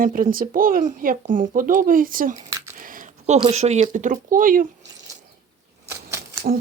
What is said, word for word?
Непринциповим, як кому подобається, в кого що є під рукою.